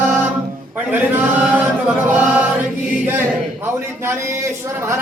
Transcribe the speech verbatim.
पंढरीनाथ भगवान की जय। माऊली ज्ञानेश्वर महाराज